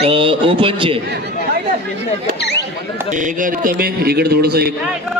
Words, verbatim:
ओपनचे इकडे थोडस